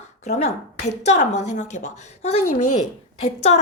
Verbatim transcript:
그러면 대절 한번 생각해봐. 선생님이 대절